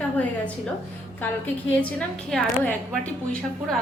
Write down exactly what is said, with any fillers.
হয়ে গেছিলো। কালকে খেয়েছিলাম, খেয়ে আরও এক বাটি পুঁই শাক পুরো